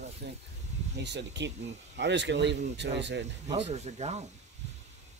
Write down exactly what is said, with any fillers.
I think he said to keep them. I'm just gonna leave them until he said. Motors are gone.